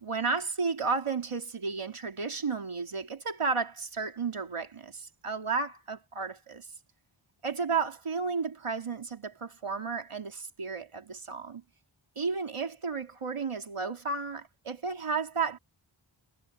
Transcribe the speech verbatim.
When I seek authenticity in traditional music, it's about a certain directness, a lack of artifice. It's about feeling the presence of the performer and the spirit of the song. Even if the recording is lo fi, if it has that